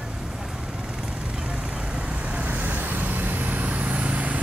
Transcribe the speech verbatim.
(no speech)